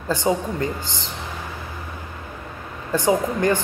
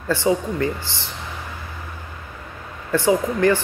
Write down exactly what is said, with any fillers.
É só o começo. É só o começo